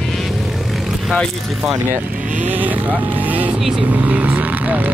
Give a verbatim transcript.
How are you two finding it? That's right. It's easy for you to use.